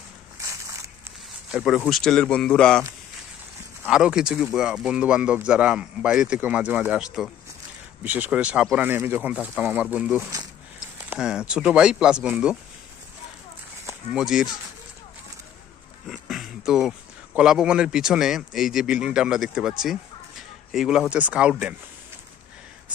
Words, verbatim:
এরপরে হোস্টেলের বন্ধুরা, আরও কিছু বন্ধু বান্ধব যারা বাইরে থেকেও মাঝে মাঝে আসতো, বিশেষ করে সাপুরানি আমি যখন থাকতাম আমার বন্ধু, হ্যাঁ ছোট ভাই প্লাস বন্ধু মজির। তো কলাভবনের পিছনে এই যে বিল্ডিংটা আমরা দেখতে পাচ্ছি, এইগুলা হচ্ছে স্কাউট ডেন।